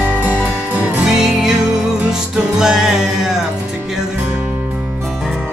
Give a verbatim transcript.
We used to laugh together